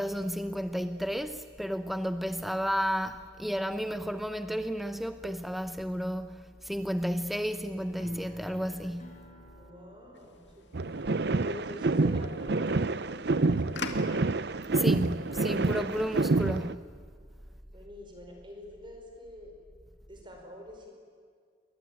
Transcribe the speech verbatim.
son cincuenta y tres, pero cuando pesaba, y era mi mejor momento del gimnasio, pesaba seguro cincuenta y seis, cincuenta y siete, algo así. Sí, sí, puro, puro músculo.